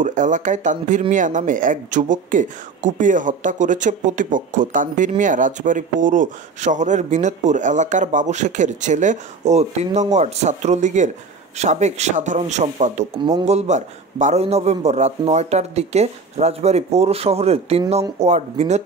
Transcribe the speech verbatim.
এলাকায় তানভীর মিয়া নামে এক যুবককে কুপিয়ে হত্যা করেছে প্রতিপক্ষ। তানভীর মিয়া রাজবাড়ী পৌর শহরের বিনোদপুর এলাকার বাবু শেখের ছেলে ও তিন নং ওয়ার্ড ছাত্রলীগের সাবেক সাধারণ সম্পাদক। মঙ্গলবার বারোই নভেম্বর রাত নয়টার দিকে রাজবাড়ী পৌর শহরের তিন নং ওয়ার্ড বিনোদ